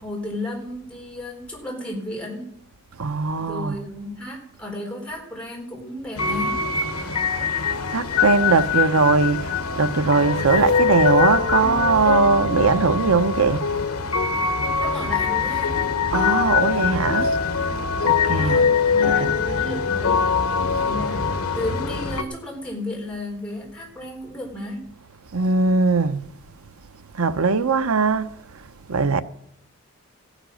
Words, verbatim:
Hồ Tuyền Lâm đi uh, Trúc Lâm Thiền Viện. Ồ. Rồi thác ở đấy có thác Bren cũng đẹp này. Thác Bren đợt vừa rồi đợt vừa rồi sửa lại cái đèo á, có bị ảnh hưởng gì không chị? Có ở lại. Ồ, ủa vậy hả? Ok. Tuyến đi uh, Trúc Lâm Thiền Viện là ghé thác Bren cũng được này. Ừ, hợp lý quá ha. Vậy là